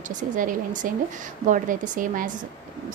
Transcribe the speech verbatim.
వచ్చేసి zari lines and border అయితే same as